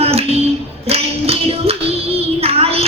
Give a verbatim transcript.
രംഗിടും ഈ നാളിൽ